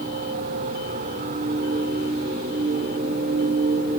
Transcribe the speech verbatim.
(no speech)